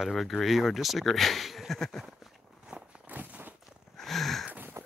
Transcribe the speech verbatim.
to agree or disagree.